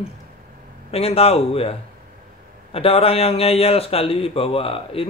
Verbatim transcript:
pengen tahu ya. Ada orang yang ngeyel sekali bahwa ini